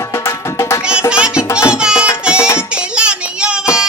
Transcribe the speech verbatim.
Casa niño va, tela niño va.